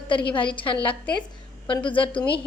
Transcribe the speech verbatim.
तर ही भाजी छान लागतेच, परंतु जर तुम्ही